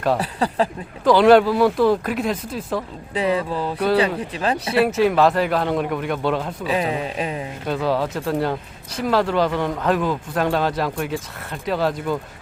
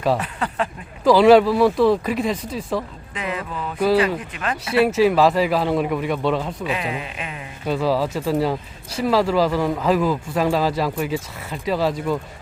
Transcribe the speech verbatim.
또 어느 날 보면 또 그렇게 될 수도 있어. 네, 뭐 쉽지 않겠지만 시행체인 마사회가 하는 거니까 우리가 뭐라고 할 수가 에, 없잖아. 에. 그래서 어쨌든 그냥 신마 들어와서는 아이고 부상당하지 않고 이게 잘 뛰어가지고